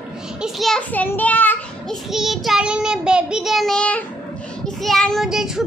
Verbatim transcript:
इसलिए संडे है, इसलिए चार्ली ने बेबी देने हैं, इसलिए आज मुझे